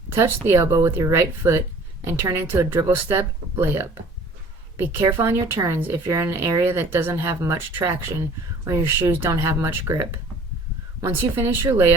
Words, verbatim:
Touch the elbow with your right foot and turn into a dribble step layup. Be careful on your turns if you're in an area that doesn't have much traction or your shoes don't have much grip. Once you finish your layup,